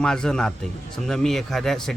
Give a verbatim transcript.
माझं नातं आहे. समजा मी एखाद्या